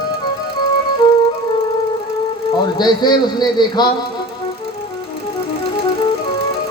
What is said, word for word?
और जैसे उसने देखा